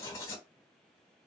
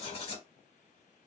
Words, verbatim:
(no speech)